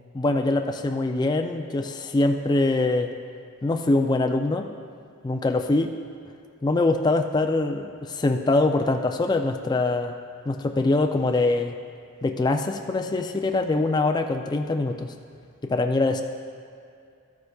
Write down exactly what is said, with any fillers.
Bueno, ya la pasé muy bien. Yo siempre no fui un buen alumno, nunca lo fui. No me gustaba estar sentado por tantas horas. Nuestra, nuestro periodo como de, de clases, por así decir, era de una hora con treinta minutos. Y para mí era, des-